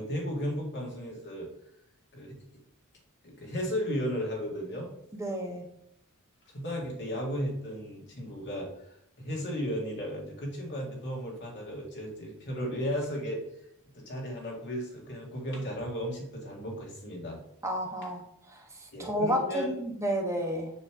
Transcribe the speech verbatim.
대구 경북방송에서 그, 그 해설위원을 하거든요. 네. 초등학교 때 야구했던 친구가 해설위원이라 가지고 그 친구한테 도움을 받아가 저, 저 표를 외야석에 또 자리 하나 구해서 그냥 구경 잘하고 음식도 잘 먹고 했습니다. 아하. 예, 저 같은 네네.